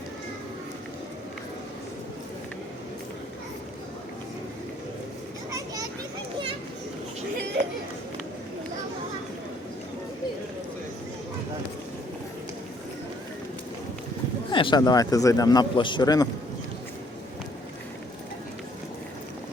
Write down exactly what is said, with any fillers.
І ще давайте зайдемо на площу ринок.